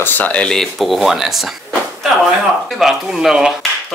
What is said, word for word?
eli pukuhuoneessa. Tää on ihan hyvä tunnelma.